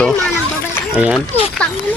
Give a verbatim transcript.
Ayan.